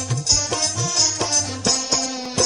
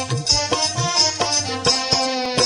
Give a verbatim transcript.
(no speech)